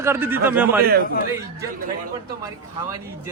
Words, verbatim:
कर दी थी તમે અમારી. અરે ઇજ્જત ખરી પણ તો મારી ખાવાની ઇજ્જત